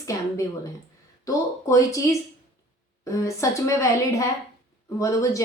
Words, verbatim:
Scam भी बोले हैं। तो कोई चीज़ सच में वैलिड है, मतलब वो